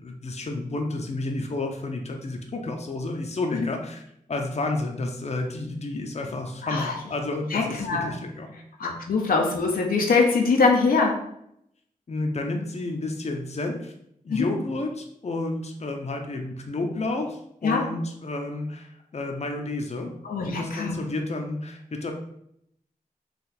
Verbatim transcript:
Das ist schon 'n Grund, dass sie mich in die Frau verliebt hat, diese Knoblauchsoße, die ist so lecker. Also Wahnsinn, das, äh die die ist einfach Hammer. Also, das ist Lecker. wirklich lecker. Ah, Knoblauchsoße. Wie stellt sie die dann her? Hm, da nimmt sie 'n bisschen Senf, Mhm. Joghurt und, ähm, halt eben Knoblauch Ja. und, ähm, äh, Mayonnaise Oh, und das lecker. Ganze wird dann wird dann